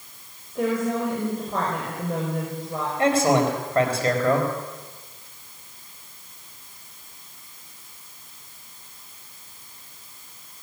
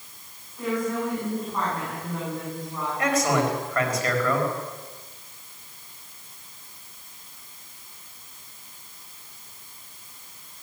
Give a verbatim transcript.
There was no one in the department at the moment of his loss. Excellent, cried the Scarecrow.